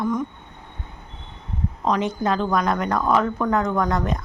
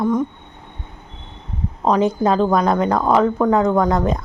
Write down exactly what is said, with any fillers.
অনেক নাড়ু বানাবে না, অল্প নাড়ু বানাবে।